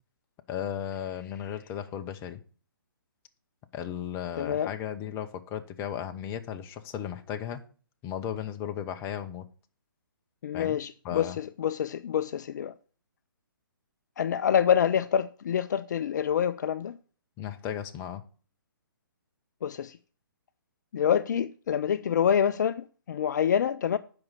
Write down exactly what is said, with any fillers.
آه من غير تدخل بشري. تمام. الحاجة دي لو فكرت فيها وأهميتها للشخص اللي محتاجها، الموضوع بالنسبة له بيبقى حياة وموت. فاهم؟ ماشي، ف بص يا س- بص يا سيدي بص يا سيدي بقى. انا قالك بقى، انا ليه اخترت ليه اخترت ال- الروايه والكلام ده. محتاج أسمعه. بص يا سيدي، دلوقتي لما تكتب روايه مثلا معينه، تمام،